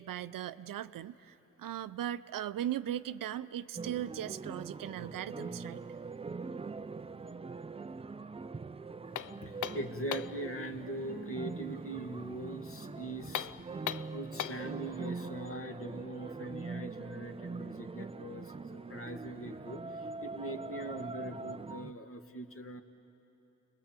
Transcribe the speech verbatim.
by the jargon. Uh, but uh, when you break it down, it's still just logic and algorithms, right? Exactly, and the creativity use is outstanding. I saw a demo of an A I generated music that was surprisingly good. It made me wonder about the uh, future of